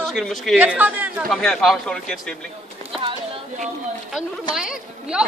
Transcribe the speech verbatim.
Måske, måske komme her i Pappers for at gætte stemning. Og nu er det mig, ikke? Jo.